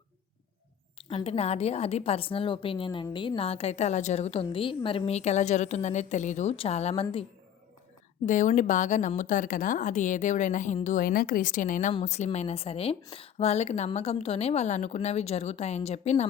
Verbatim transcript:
అంటే నాది అది పర్సనల్ ఒపీనియన్ అండి. నాకైతే అలా జరుగుతుంది. మరి మీకు ఎలా జరుగుతుందనేది తెలీదు. చాలామంది దేవుణ్ణి బాగా నమ్ముతారు కదా! అది ఏ దేవుడైనా, హిందూ అయినా, క్రిస్టియన్ అయినా, ముస్లిం అయినా సరే వాళ్ళకి నమ్మకంతోనే వాళ్ళు అనుకున్నవి జరుగుతాయని చెప్పి నమ్మ